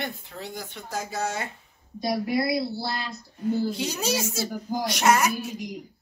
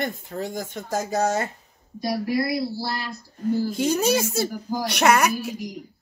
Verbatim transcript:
I've been through this with that guy. The very last movie. He needs to check